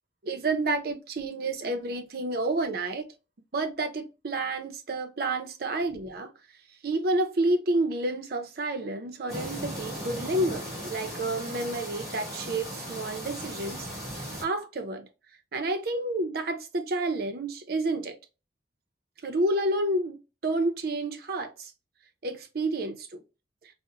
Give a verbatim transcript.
Isn't that it changes everything overnight, but that it plants the plants the idea. Even a fleeting glimpse of silence or empathy could linger, like a memory that shapes small decisions afterward. And I think that's the challenge, isn't it? Rule alone don't change hearts, experience do.